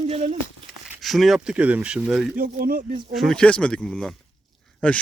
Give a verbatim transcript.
Gelelim. Şunu yaptık ya demiş şimdi. Yok onu biz onu... Şunu kesmedik mi bundan?